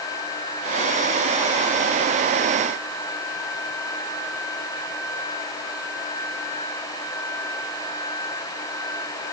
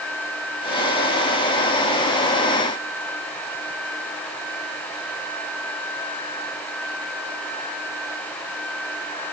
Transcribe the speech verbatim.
(no speech)